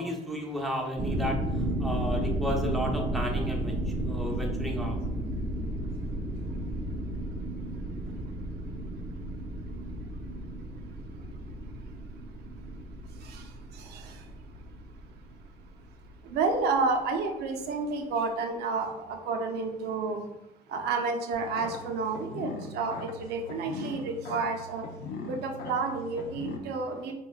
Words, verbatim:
do you have any that uh, requires a lot of planning and ventu- uh, venturing out? Well, uh, I have recently gotten uh, gotten into uh, amateur astronomy. It's, uh, it definitely requires a bit of planning. You need to need